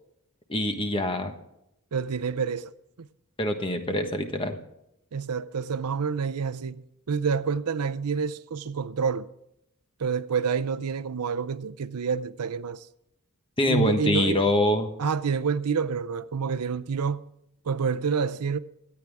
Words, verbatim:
y, y ya, pero tiene pereza. pero tiene pereza, literal. Exacto, o sea, más o menos Nike es así. Pues si te das cuenta, Nike tiene su, su control, pero después de ahí no tiene como algo que tú, que tú digas destaque más. Tiene Y no, buen y no, y- tiro. ah, tiene buen tiro, pero no es como que tiene un tiro, pues ponértelo a decir.